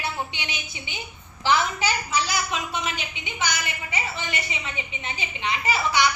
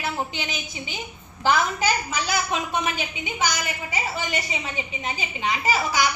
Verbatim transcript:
ముట్టిగానే ఇచ్చింది, బాగుంటే మళ్ళీ కొనుక్కోమని చెప్పింది, బాగాలేకపోతే వదిలేసేయమని చెప్పింది అని చెప్పిన. అంటే ఒక